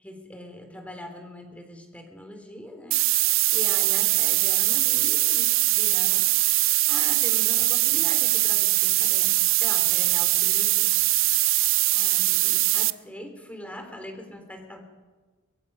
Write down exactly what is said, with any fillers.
Eu trabalhava numa empresa de tecnologia, né? E aí a sede era no Rio e viraram, ah, temos uma oportunidade aqui para você, sei lá, para ganhar o triplo. Aí aceito, fui lá, falei com os meus pais que estavam